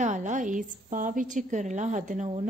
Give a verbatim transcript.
යාලා ඒ පාවිච්චි කරලා හදන ඕන